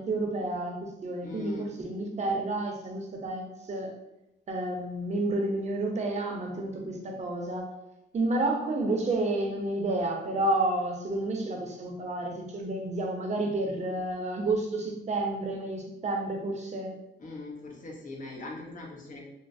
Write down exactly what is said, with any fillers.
europea la questione, quindi Mh. forse l'Inghilterra, essendo stata ex ehm, membro dell'Unione Europea, ha mantenuto questa cosa. Il Marocco invece non ne ho idea, però secondo me ce la possiamo cavare se ci organizziamo magari per eh, agosto-settembre, meglio settembre forse. Mh, forse sì, meglio, anche per una questione